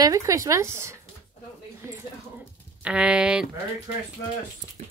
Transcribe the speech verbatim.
Merry Christmas. I don't leave these at home. And Merry Christmas.